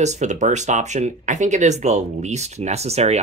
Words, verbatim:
for the burst option. I think it is the least necessary